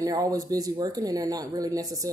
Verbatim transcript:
they're always busy working and they're not really necessarily